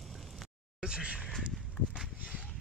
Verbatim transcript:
This is